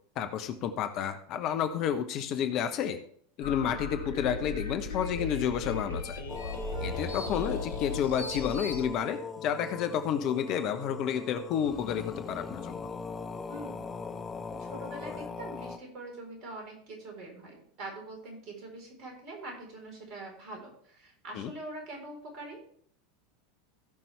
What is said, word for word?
তারপর শুকনো পাতা আর রান্নাঘরের উচ্ছিষ্ট যেগুলো আছে এগুলো মাটিতে পুঁতে রাখলেই দেখবেন সহজে কিন্তু জৈব সার বানানো যায়। এতে তখন ওই যে কেঁচো বা জীবাণু এগুলি বাড়ে, যা দেখা যায় তখন জমিতে ব্যবহার করলে কিন্তু এটা খুব উপকারী হতে পারে আপনার জন্য। ছোটবেলায় দেখতাম বৃষ্টির পরে জমিতে অনেক কেঁচো বের হয়। দাদু বলতেন কেঁচো বেশি থাকলে মাটির জন্য সেটা ভালো। হুম। আসলে ওরা কেন উপকারী?